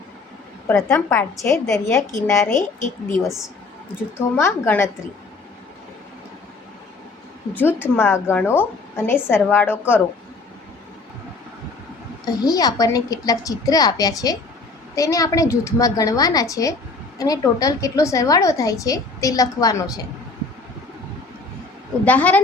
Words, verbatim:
પ્રથમ પાઠ છે દરિયા કિનારે એક દિવસ. જૂથોમાં ગણતરી. જૂથમાં ગણો અને સરવાળો કરો. અહીં આપણને કેટલાક ચિત્ર આપ્યા છે, તેને આપણે જૂથમાં ગણવાના છે અને ટોટલ કેટલો સરવાળો થાય છે તે લખવાનો છે. ઉદાહરણ